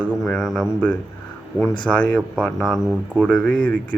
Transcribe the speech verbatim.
ஆகும் என நம்பு. உன் சாயப்பா நான் உன் கூடவே இருக்கிறேன்.